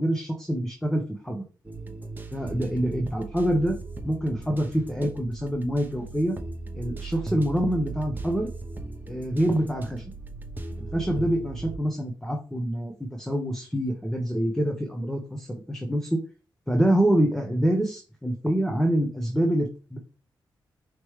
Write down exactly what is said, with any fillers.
غير الشخص اللي بيشتغل في الحجر. ده, ده اللي بتاع الحجر ده ممكن الحجر فيه تآكل بسبب الميه الجوفيه. الشخص المرمم بتاع الحجر غير بتاع الخشب. الخشب ده بيبقى شكله مثلا التعفن، في تسوس، في حاجات زي كده، في امراض خاصه بالخشب نفسه. فده هو بيبقى دارس خلفيه عن الاسباب اللي